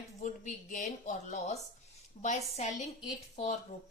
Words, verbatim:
would be gain or loss by selling it for rupees